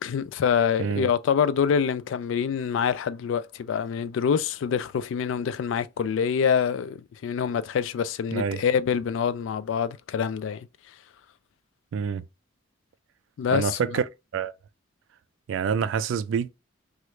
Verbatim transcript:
امم. فيعتبر دول اللي مكملين معايا لحد دلوقتي بقى من الدروس، ودخلوا في منهم دخل معايا الكلية، في منهم ما دخلش بس اي. بنتقابل بنقعد مع بعض الكلام ده يعني. امم. انا بس. فاكر، يعني انا حاسس بيك.